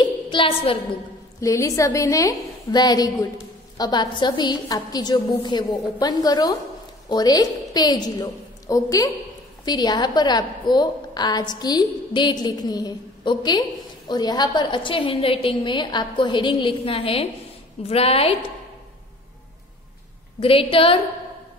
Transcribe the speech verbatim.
Class work book. ले ली सभी ने? Very good. अब आप सभी आपकी जो बुक है वो ओपन करो और एक पेज लो। ओके, फिर यहाँ पर आपको आज की डेट लिखनी है। ओके, और यहाँ पर अच्छे हैंडराइटिंग में आपको हेडिंग लिखना है, राइट ग्रेटर